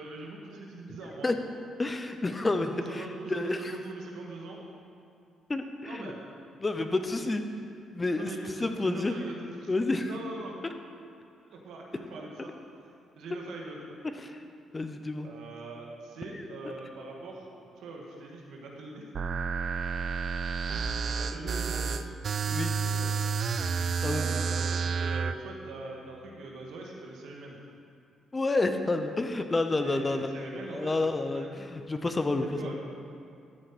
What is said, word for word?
Heu, du coup, qu'est-ce que tu disais avant? Non mais Ça va de de présenter mes cinquante-deux ans? Non mais Non mais pas de souci, mais non mais c'est tout écoute, ça pour une autre dire anecdote. vas-y. Non, non, non, on va arrêter de parler de ça. J'ai une autre anecdote. Vas-y, dis-moi. Heu, c'est, heu, par rapport tu vois, je t'ai dit, je voulais baptiser je voulais baptiser mes enfants, Oui. tu vois? Ah ouais. Et heu, tu vois, tu as tu as un truc, heu, dans les oreilles, ça s'appelle le cérumen. Ouais! Non, non, non, non, non, non, Et non, le cérumen, en non, fait, non, non, non, je veux pas savoir, je veux et pas tu vois savoir.